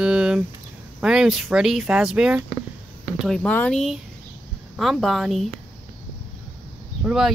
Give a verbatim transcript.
Uh, my name is Freddy Fazbear. I'm Toy Bonnie. I'm Bonnie. What about you?